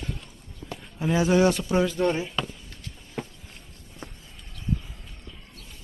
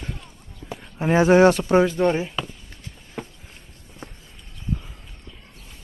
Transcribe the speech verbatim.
आणि याचं असं प्रवेशद्वार आहे.